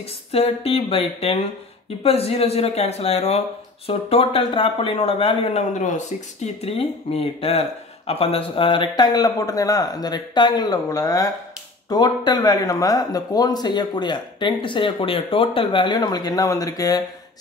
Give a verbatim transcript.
six thirty by ten. இப்போ zero zero cancel ஆயிரும். So total trampoline ஓட value என்ன வந்துரும்? sixty-three metre. அப்ப அந்த ரெக்டாங்கிள்ல போட்டுறேனா இந்த ரெக்டாங்கிள்ல உள்ள டோட்டல் வேல்யூ நம்ம இந்த கோன் செய்யக்கூடிய டென்ட் செய்யக்கூடிய டோட்டல் வேல்யூ நமக்கு என்ன வந்திருக்கு?